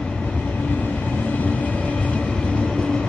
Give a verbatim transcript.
(no speech)